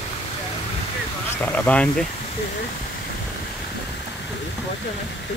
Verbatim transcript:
Stare avanti.